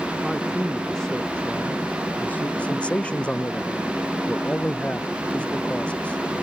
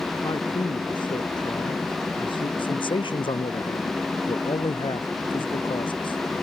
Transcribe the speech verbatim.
I too was so far, and sensations on the other hand will only have physical causes.